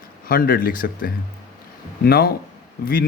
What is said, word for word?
Hundred लिख सकते हैं। Now we